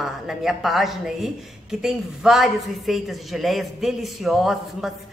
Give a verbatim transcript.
na minha página aí, que tem várias receitas de geleias deliciosas, mas